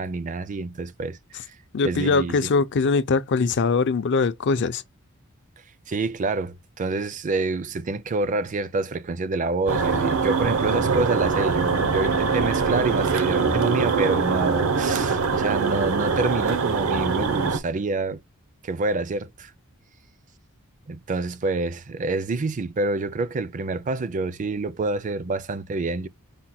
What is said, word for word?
ni nada así, entonces pues Yo he es pillado que difícil. eso, que eso necesita actualizador y un bolo de cosas. Sí, claro. Entonces, eh, usted tiene que borrar ciertas frecuencias de la voz y así. Yo, por ejemplo, esas cosas las sé. Yo, yo intenté mezclar y masterizar un tema mío, pero no, o sea, no, no terminó como a mí me gustaría que fuera, ¿cierto? Entonces, pues, es difícil, pero yo creo que el primer paso yo sí lo puedo hacer bastante bien.